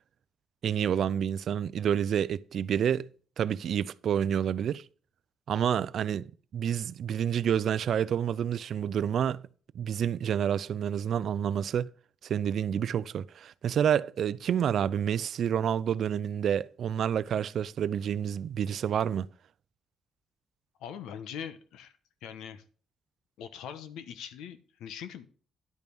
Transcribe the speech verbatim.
En iyi olan bir insanın idolize ettiği biri tabii ki iyi futbol oynuyor olabilir. Ama hani biz birinci gözden şahit olmadığımız için bu duruma bizim jenerasyonlarımızdan anlaması senin dediğin gibi çok zor. Mesela e, kim var abi Messi, Ronaldo döneminde onlarla karşılaştırabileceğimiz birisi var mı? Abi bence yani o tarz bir ikili hani çünkü